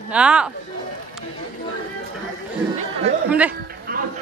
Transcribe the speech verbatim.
Ja. Men det